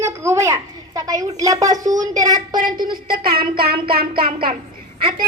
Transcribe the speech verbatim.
नको बया, सकाळी उठल्यापासून ते रातपर्यंत नुसतं काम काम काम काम काम. आता